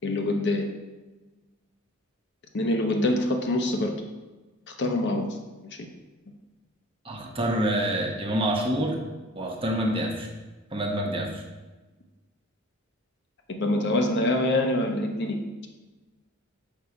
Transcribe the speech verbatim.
اللي قدام. اتنين اللي قدام في خط النص برضه اختارهم مع بعض. ماشي. هختار آه، امام عاشور وهختار مجدي قفشه، محمد مجدي قفشه. يبقى متوازنة أوي يعني ولا إيه الدنيا؟